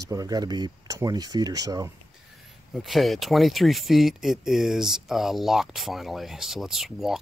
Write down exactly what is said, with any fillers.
but I've got to be twenty feet or so. Okay, at twenty-three feet, it is uh, locked finally. So let's walk